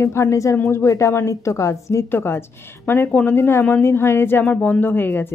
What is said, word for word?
আমি ফার্নিচার মুছবো, এটা আমার নিত্য কাজ নিত্য কাজ মানে কোনোদিনও এমন দিন হয়নি যে আমার বন্ধ হয়ে গেছে।